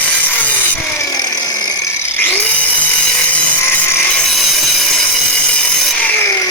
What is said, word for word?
(no speech)